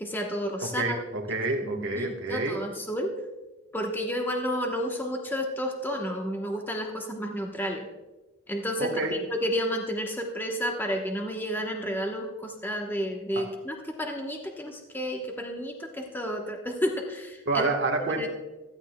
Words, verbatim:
que sea todo Ok, rosado, ok, ok, ok. no todo azul, porque yo igual no, no uso mucho estos tonos, a mí me gustan las cosas más neutrales. Entonces Ok, también lo quería mantener sorpresa para que no me llegaran regalos, cosas de, de que ah, no, es que para niñitas, que no sé qué, y que para niñitos, que esto otro. pero ahora, ahora, cuen- Entonces,